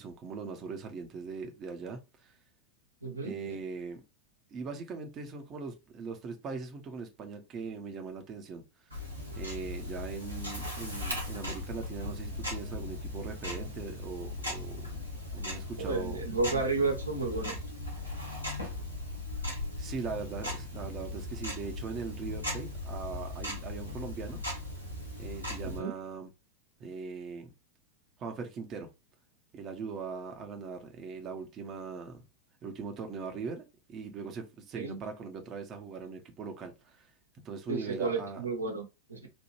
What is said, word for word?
son como los más sobresalientes de, de allá. Ujú. Eh, y básicamente son como los, los tres países junto con España que me llaman la atención. Eh, ya en, en, en América Latina no sé si tú tienes algún equipo referente o, o, o no has O El, escuchado. el Boca River son muy buenos. Sí, la verdad, es- la, la verdad es que sí. De hecho, en el River Plate ah, hay, había un colombiano, eh, se Ujú. llama eh, Juanfer Quintero. Él ayudó a, a ganar eh, la última, el último torneo a River y luego se, se vino Sí, para Colombia otra vez a jugar a un equipo local. Entonces su sí sé nivel cuál es, ha, muy bueno. Sí.